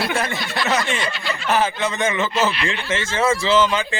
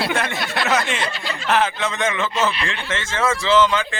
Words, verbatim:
બધાની કરવાની. આટલા બધા લોકો ભીડ થઈ છે જોવા માટે.